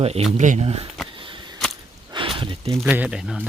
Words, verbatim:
Vậy em lên nó để tìm play để nó